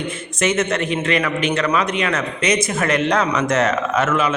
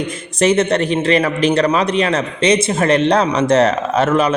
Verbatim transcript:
செய்து தருகின்றேன் அப்படிங்கிற மாதிரியான பேச்சுகள் எல்லாம் அந்த அருளாளர்